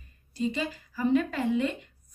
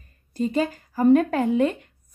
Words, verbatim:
ठीक है, हमने पहले